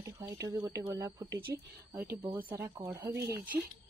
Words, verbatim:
white रो भी गोटे गोलाप फुटी और ये बहुत सारा कढ़ भी होती